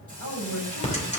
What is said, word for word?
Oh,